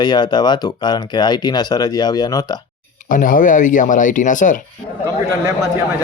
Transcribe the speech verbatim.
રહ્યા હતા વાતું, કારણ કે આઈટીના સર હજી આવ્યા નહોતા અને હવે આવી ગયા અમારા આઈટીના સર. કમ્પ્યુટર લેબમાંથી અમે